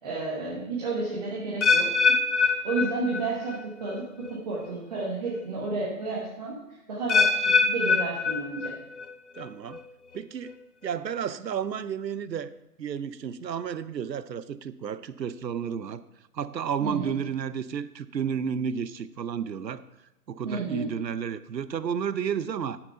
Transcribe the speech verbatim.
Eee, hiç öyle şeylere gerek yok. O yüzden bir bel çantası alıp pasaportunu, paranı, hepsini oraya koyarsan daha rahat bir şekilde gezersin bence. Tamam. Peki, ya, ben aslında Alman yemeğini de yemek istiyorum. Şimdi Almanya'da biliyoruz her tarafta Türk var, Türk restoranları var. Hatta Hı Alman hı. döneri neredeyse Türk dönerinin önüne geçecek falan diyorlar. O Hı kadar iyi hı. dönerler yapılıyor. Tabii onları da yeriz ama